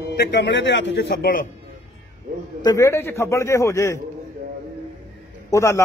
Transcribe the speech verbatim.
ਤੇ ਕਮਲੇ ਦੇ ਹੱਥ 'ਚ ਸੱਬਲ ਤੇ ਵਿਹੜੇ 'ਚ ਖੱਬਲ ਜੇ ਹੋ ਜੇ ਉਹਦਾ